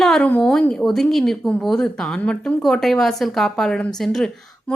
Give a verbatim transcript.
எல்லாரும் ஒதுங்கி நிற்கும் போது தான் மட்டும் கோட்டை வாசல் காப்பாளரிடம் சென்று